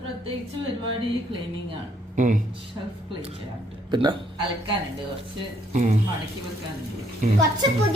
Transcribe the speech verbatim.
പ്രത്യേകിച്ച് പരിപാടി ക്ലീനിങ് ആണ്. ഷെൽഫ് ക്ലീൻ ചെയ്യാനുണ്ട്, പിന്നെ അലക്കാനുണ്ട്, കുറച്ച് മടക്കി വെക്കാനുണ്ട്.